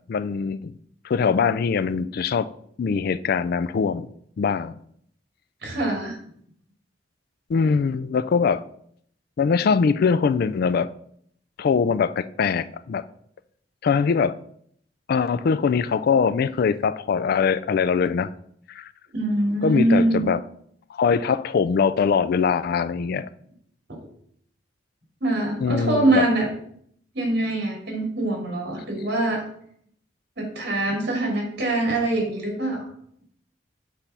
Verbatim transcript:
มันทั่วแถวบ้านพี่อะมันจะชอบมีเหตุการณ์น้ำท่วมบ้างค่ะอืมแล้วก็แบบมันก็ชอบมีเพื่อนคนหนึ่งอะแบบโทรมาแบบแปลกๆอะแบบทั้งที่แบบเออเพื่อนคนนี้เขาก็ไม่เคยซัพพอร์ตอะไรอะไรเราเลยนะอืก็มีแต่จะแบมบคอยทับถมเราตลอดเวลาอะไรอย่างเงี้ยค่ะอืมเขาโทรแบบ มาแบบยังไงอ่ะเป็นห่วงเหรอหรือว่าแบบถามสถานการณ์อะไรอย่างนี้หรือเปล่า